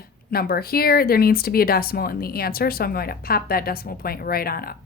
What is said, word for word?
number here, there needs to be a decimal in the answer, so I'm going to pop that decimal point right on up.